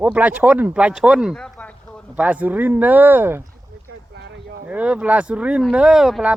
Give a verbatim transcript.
โอ้ปลาชนปลาชนปลาสุรินทร์เนอะเออปลาสุรินทร์เนอะปลา